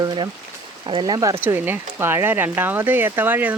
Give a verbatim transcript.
അതെല്ലാം പറിച്ചു. പിന്നെ വാഴ രണ്ടാമത് ഏത്തവാഴ